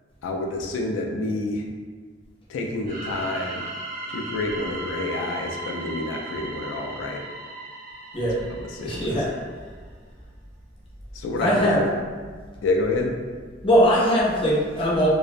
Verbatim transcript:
I would assume that me taking the time to create one for A I is better than me not creating one at all, right? Yeah. Yeah. So what I, I have. Yeah, go ahead. Well, I have played. I'm a